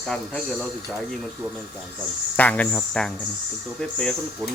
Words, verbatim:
กันถ้าเกิดเราศึกษายิงมันตัวมันต่างกันต่างกันครับต่างกันเป็นตัวเป๊ะๆขน